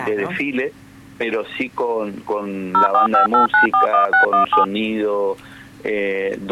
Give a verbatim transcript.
de desfile, pero sí con, con la banda de música, con sonido, eh,